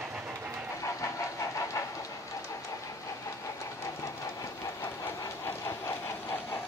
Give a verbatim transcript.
(no speech)